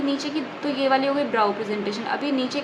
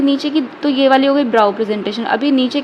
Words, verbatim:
नीचे की तो ये वाली हो गई ब्राउ प्रेजेंटेशन। अभी नीचे